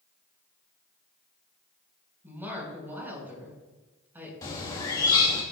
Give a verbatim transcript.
Mark Wilder? I